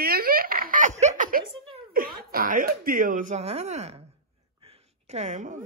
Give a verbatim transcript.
Ai, meu Deus, Ana. Calma.